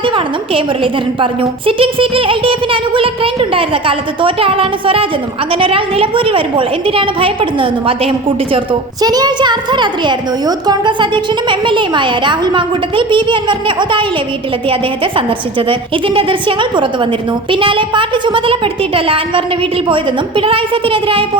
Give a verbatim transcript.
ണെന്നും കെ മുരളീധരൻ പറഞ്ഞു. സിറ്റിംഗ് സീറ്റിൽ എൽ ഡി എഫിന് അനുകൂല ട്രെൻഡ് ഉണ്ടായിരുന്ന കാലത്ത് തോറ്റ ആളാണ് സ്വരാജ് എന്നും അങ്ങനെ ഒരാൾ നിലമ്പൂരിൽ വരുമ്പോൾ എന്തിനാണ് ഭയപ്പെടുന്നതെന്നും അദ്ദേഹം കൂട്ടിച്ചേർത്തു. ശനിയാഴ്ച അർദ്ധരാത്രിയായിരുന്നു യൂത്ത് കോൺഗ്രസ് അധ്യക്ഷനും M L എയുമായ Rahul Mamkootathil P V അൻവറിന്റെ ഒതായിലെ വീട്ടിലെത്തി അദ്ദേഹത്തെ സന്ദർശിച്ചത്. ഇതിന്റെ ദൃശ്യങ്ങൾ പുറത്തു വന്നിരുന്നു. പിന്നാലെ പാർട്ടി ചുമതലപ്പെടുത്തിയിട്ടല്ല അൻവറിന്റെ വീട്ടിൽ പോയതെന്നും പിണറായി സത്തിനെതിരായ